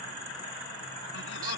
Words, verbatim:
(no speech)